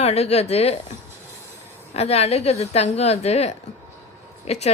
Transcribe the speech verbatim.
அழுகுது அது அழுகுது தங்கம் அது